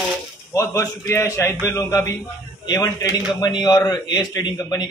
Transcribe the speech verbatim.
बहुत बहुत शुक्रिया है शाहिद भाई लोगों का भी, ए वन ट्रेडिंग कंपनी और एस ट्रेडिंग कंपनी